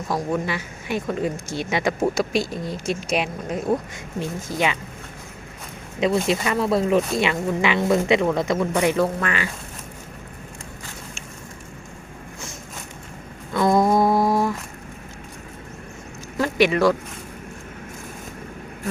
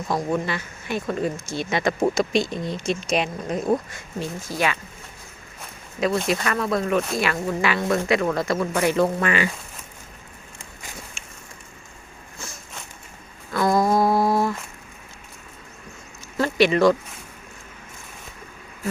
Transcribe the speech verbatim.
ของวุ้นนะให้คนอื่นกินนะตะปุตะปิอย่างนี้กินแกนหมดเลยอู้มิ้นขี้ยะเดี๋ยววุ้นสิพามาเบิงรถอีหยังวุ้นนั่งเบิงแต่รถแล้วแต่วุ้นบ่ได้ลงมาอ๋อมันเป็นรถ